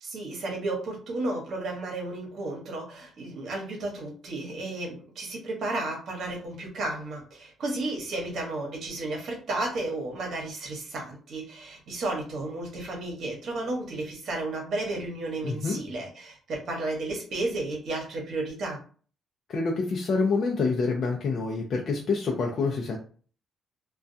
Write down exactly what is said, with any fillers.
Sì, sarebbe opportuno programmare un incontro, il aiuta tutti e ci si prepara a parlare con più calma, così si evitano decisioni affrettate o magari stressanti. Di solito molte famiglie trovano utile fissare una breve riunione Mh-mh. mensile per parlare delle spese e di altre priorità. Credo che fissare un momento aiuterebbe anche noi, perché spesso qualcuno si sente